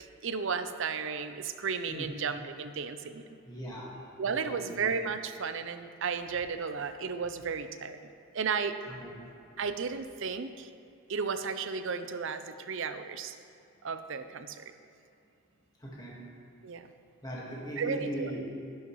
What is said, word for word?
It was tiring, screaming and jumping and dancing. While it was very much fun and en- I enjoyed it a lot, it was very tiring. And I I didn't think it was actually going to last the three hours of the concert. Yeah, but I really do.